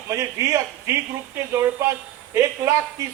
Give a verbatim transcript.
म्हणजे D D ग्रुपचे जवळपास एक लाख तीस